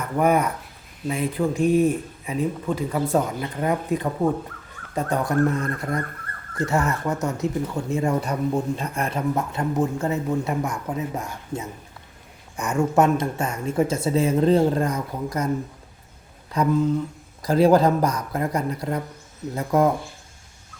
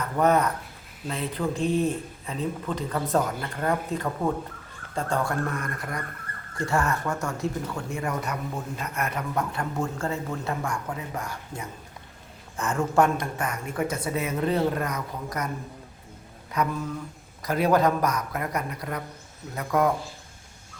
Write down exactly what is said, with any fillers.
หากว่าในช่วงที่อันนี้พูดถึงคำสอนนะครับที่เขาพูดต่อๆกันมานะครับคือถ้าหากว่าตอนที่เป็นคนนี้เราทำบุญทำบาปทำบุญก็ได้บุญทำบาปก็ได้บาปอย่างรูปปั้นต่างๆนี้ก็จะแสดงเรื่องราวของการทำเขาเรียกว่าทำบาปกันแล้วกันนะครับแล้วก็